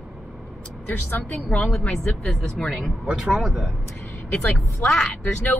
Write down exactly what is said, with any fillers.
There's something wrong with my Zip Fizz this morning. What's wrong with that? It's like flat. There's no